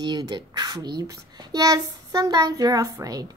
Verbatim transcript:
You the creeps. Yes, sometimes you're afraid.